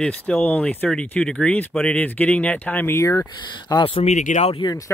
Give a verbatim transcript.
It's still only thirty-two degrees, but it is getting that time of year uh, for me to get out here and start